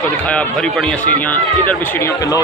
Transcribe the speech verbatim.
तो दिखाया भरी पड़ी हैं सीढ़ियाँ, इधर भी सीढ़ियों पे लोग